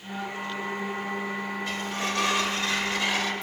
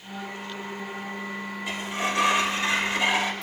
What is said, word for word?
(no speech)